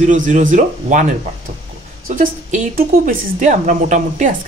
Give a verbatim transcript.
Zero zero zero one এর পার্থক্য। So just এইটুকু বেসিস দিয়ে আমরা মোটামুটি আজকে